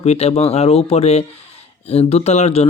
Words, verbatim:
fit এবং আর উপরে দোতলার জন্য